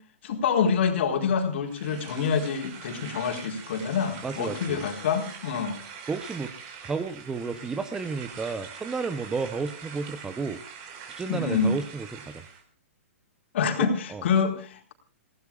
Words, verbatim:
숙박은 우리가 이제 어디 가서 놀지를 정해야지 대충 정할 수 있을 거잖아. 맞아, 어떻게 맞아. 갈까? 어. 너 혹시 뭐 가고 그 우리 어떻게 이 박 삼 일이니까 첫날은 뭐 너 가고 싶은 곳으로 가고 둘째 날은 내가 가고 음. 싶은 곳으로 가자. 어. 그